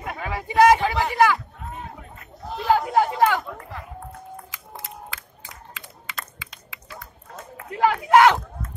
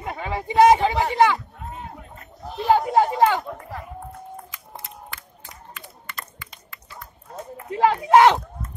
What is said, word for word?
Silau, silau.